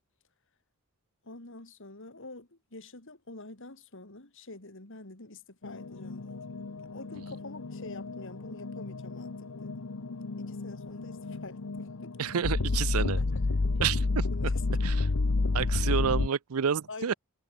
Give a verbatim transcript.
Ondan sonra o yaşadığım olaydan sonra şey dedim, ben dedim istifa edeceğim dedim. O gün kafama şey yaptım, yani bunu yapamayacağım artık dedim. İki sene sonra da istifa ettim. İki sene. Aksiyon almak biraz.